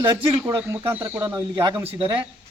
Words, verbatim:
ಅರ್ಜಿಗಳು ಕೊಡೋಕೆ ಮುಖಾಂತರ ಕೂಡ ನಾವು ಇಲ್ಲಿಗೆ ಆಗಮಿಸಿದ್ದಾರೆ.